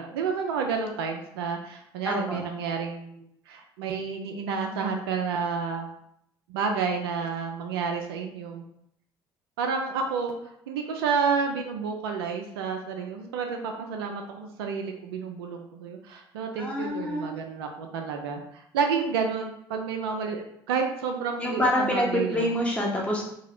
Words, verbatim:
'Di ba may mga gano'ng times na kunyari may Opo. nangyaring may hindi inaasahan ka na bagay na mangyari sa inyo. Parang ako, hindi ko siya bino-vocalize sa sarili ko, parang nagpapasalamat ako sa sarili ko, binubulong ko sayo, "Hala, thank you Lord, Ah. gumagano'n ako talaga." Laging gano'n 'pag may mga mali kahit sobrang Yung maliit parang na bagay pinagpe-pray lang. mo siya tapos